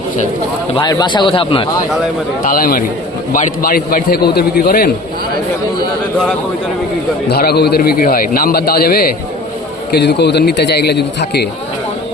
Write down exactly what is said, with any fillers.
ভাইয়ের বাসা কোথায় আপনার? তালাইমারি। বাড়ি বাড়ি থেকে কবুতর বিক্রি করেন? ধরা কবুতর বিক্রি হয়। নাম্বার দেওয়া যাবে? কেউ যদি কবুতর নিতে চায় এগুলো যদি থাকে?